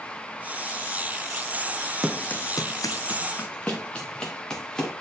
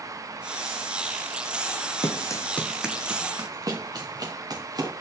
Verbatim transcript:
(no speech)